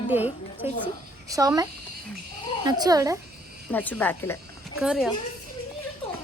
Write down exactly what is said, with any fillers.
ചേച്ചി ഷോമേ നച്ചു അവിടെ നച്ചു ബാക്കിൽ കയറിയോ